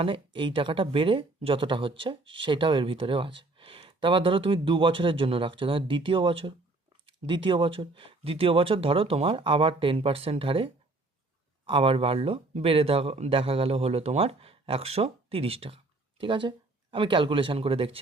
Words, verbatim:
মানে এই টাকাটা বেড়ে যতটা হচ্ছে সেটাও এর ভিতরেও আছে। তারপর ধরো তুমি দু বছরের জন্য রাখছো, ধরো দ্বিতীয় বছর দ্বিতীয় বছর দ্বিতীয় বছর ধরো তোমার আবার টেন পার্সেন্ট হারে আবার বাড়লো, বেড়ে দেখা গেল হলো তোমার একশো তিরিশ টাকা। ঠিক আছে, আমি ক্যালকুলেশন করে দেখছি।